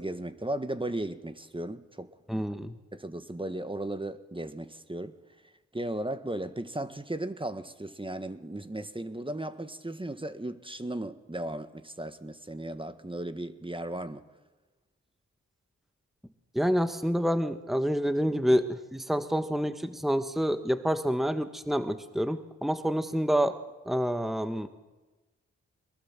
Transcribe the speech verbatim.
gezmek de var. Bir de Bali'ye gitmek istiyorum. Çok Hmm. Phuket Adası, Bali oraları gezmek istiyorum. Genel olarak böyle. Peki sen Türkiye'de mi kalmak istiyorsun? Yani mü- mesleğini burada mı yapmak istiyorsun yoksa yurt dışında mı devam etmek istersin mesleğine ya da aklında öyle bir, bir yer var mı? Yani aslında ben az önce dediğim gibi lisanstan sonra yüksek lisansı yaparsam eğer yurt dışında yapmak istiyorum. Ama sonrasında